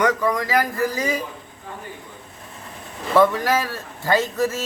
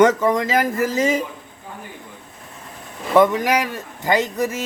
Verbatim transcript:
মই কমেডিয়ান খেলি কমেডিয়ান ঠাই কৰি